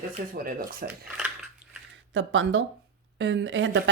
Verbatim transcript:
This is what it looks like. The bundle and, and the